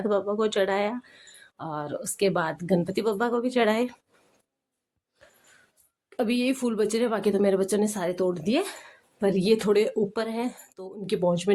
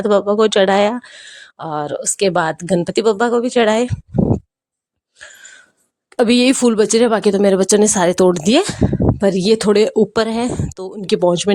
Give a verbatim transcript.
बाबा को चढ़ाया और उसके बाद गणपति बाबा को भी चढ़ाए। अभी यही फूल बचे रहे, बाकी तो मेरे बच्चों ने सारे तोड़ दिए, पर ये थोड़े ऊपर है तो उनकी पहुंच में